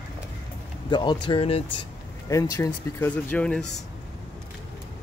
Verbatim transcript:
the alternate entrance because of Jonas.